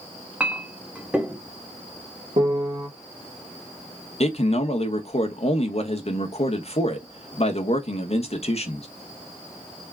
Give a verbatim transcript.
It can normally record only what has been recorded for it by the working of institutions.